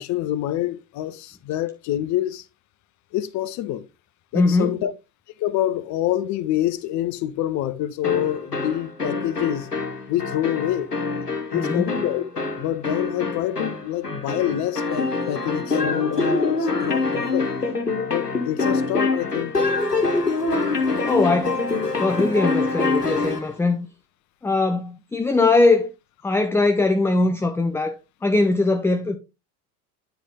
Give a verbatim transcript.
remind us that changes is possible. Like Mm-hmm. sometimes think about all the waste in supermarkets or the packages we throw away. It's Mm-hmm. overwhelming. But then I try to like buy less pack- packaged food and it's not perfect. But it's a start, I think. Oh, I completely understand what you're saying, my friend. Uh, even I, I try carrying my own shopping bag again, which is a paper